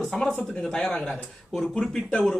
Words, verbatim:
சமரசத்துக்கு தயாராகிறாரு. ஒரு குறிப்பிட்ட ஒரு